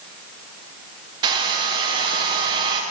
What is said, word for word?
(no speech)